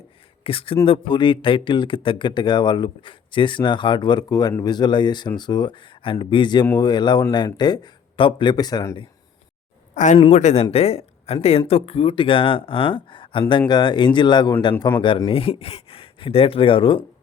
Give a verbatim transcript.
కిష్కింధపురి టైటిల్కి తగ్గట్టుగా వాళ్ళు చేసిన hard work and visualisations and BGM ఎలా ఉన్నాయంటే టాప్ లేపేశారండి. అండ్ ఇంకోటి ఏంటంటే అంటే ఎంతో క్యూట్గా అందంగా ఏంజిల్ లాగా ఉండే అనుపమ గారిని డైరెక్టర్ గారు